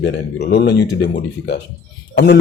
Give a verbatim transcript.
beneen bureau loolu la ñuy tuddee modification am na